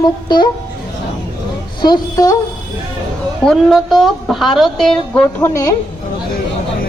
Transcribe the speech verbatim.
মুক্ত সুস্থ উন্নত ভারতের গঠনের